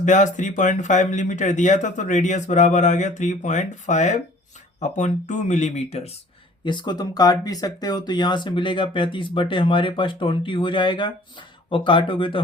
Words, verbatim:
व्यास three point five millimetre दिया था तो रेडियस बराबर आ गया three point five upon two millimetres. इसको तुम काट भी सकते हो, तो यहाँ से मिलेगा पैंतीस बटे हमारे पास ट्वेंटी हो जाएगा, और काटोगे तो